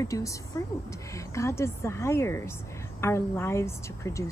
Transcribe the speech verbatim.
produce fruit. God desires our lives to produce